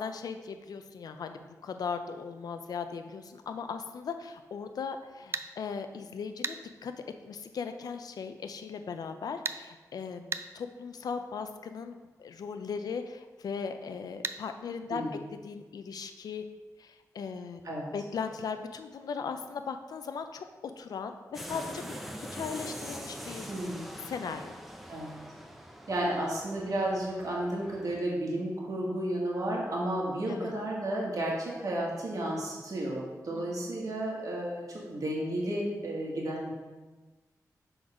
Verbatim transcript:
şey diyebiliyorsun ya, hani, "Bu kadar da olmaz ya." diyebiliyorsun ama aslında orada, eee, izleyicinin dikkat etmesi gereken şey eşiyle beraber, emm, toplumsal baskının rolleri ve, eee, Hı partnerinden hı. beklediğin ilişki, eee, Evet. beklentiler, bütün bunları aslında baktığın zaman çok oturan ve sadece hikâyeleştirilmiş bir Hı hı. senaryo. Evet. Yani, aslında birazcık anladığım kadarıyla bilim kurgu yanı var ama bir o Evet. kadar da gerçek hayatı yansıtıyor. Hı hı. Dolayısıyla, eee, çok dengeli, eee, giden